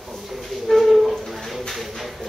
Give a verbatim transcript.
ผมจริงๆแล้วผมจะมาเล่นเกมไม่เคย